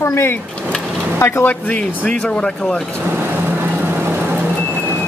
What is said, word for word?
For me, I collect these. These are what I collect.